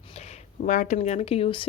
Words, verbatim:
వాటిని కనుక యూస్